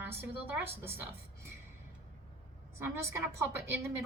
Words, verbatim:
honestly with all the rest of the stuff. So I'm just gonna pop it in the middle